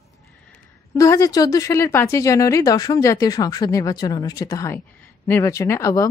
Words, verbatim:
দু হাজার চোদ্দ সালের পাঁচই জানুয়ারি দশম জাতীয় সংসদ নির্বাচন অনুষ্ঠিত হয়। নির্বাচনে আওয়াম